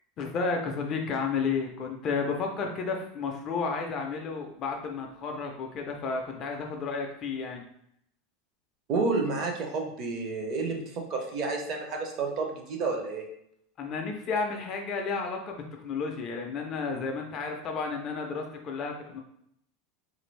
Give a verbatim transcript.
ازيك يا صديقي؟ عامل ايه؟ كنت بفكر كده في مشروع عايز اعمله بعد ما اتخرج وكده، فكنت عايز اخد رأيك فيه يعني. قول معاك يا حبي. ايه اللي بتفكر فيه؟ عايز تعمل حاجة ستارت اب جديدة ولا ايه؟ انا نفسي اعمل حاجة ليها علاقة بالتكنولوجيا، لان انا زي ما انت عارف طبعا ان انا دراستي كلها تكنولوجيا.